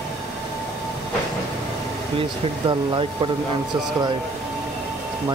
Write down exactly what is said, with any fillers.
Please hit the like button and subscribe.